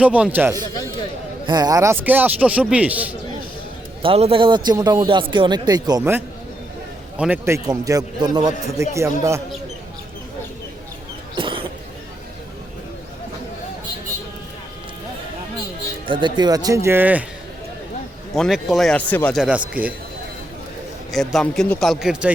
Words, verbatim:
পঞ্চাশ হ্যাঁ, আর আজকে আটশোশো বিশ। তাহলে দেখা যাচ্ছে মোটামুটি আজকে অনেকটাই কম, হ্যাঁ অনেকটাই কম। যাই হোক ধন্যবাদ। দেখি আমরা দেখতে পাচ্ছেন যে অনেক কলাই আসছে বাজারে আজকে, এর দাম কিন্তু কালকের চাই